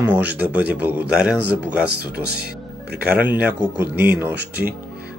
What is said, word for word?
може да бъде благодарен за богатството си. Прекарали няколко дни и нощи